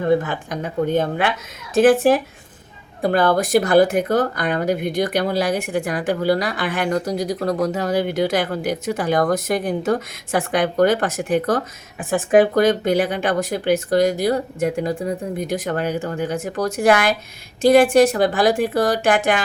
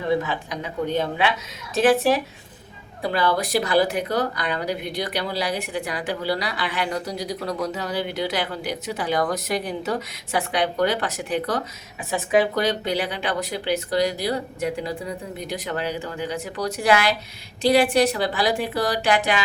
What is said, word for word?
ভাবে ভাত রান্না করি আমরা। ঠিক আছে, তোমরা অবশ্যই ভালো থেকো, আর আমাদের ভিডিও কেমন লাগে সেটা জানাতে ভুলো না। আর হ্যাঁ, নতুন যদি কোনো বন্ধু আমাদের ভিডিওটা এখন দেখছো তাহলে অবশ্যই কিন্তু সাবস্ক্রাইব করে পাশে থেকো, আর সাবস্ক্রাইব করে বেল আইকনটা অবশ্যই প্রেস করে দিও যাতে নতুন নতুন ভিডিও সবার আগে তোমাদের কাছে পৌঁছে যায়। ঠিক আছে, সবাই ভালো থেকো, টাটা।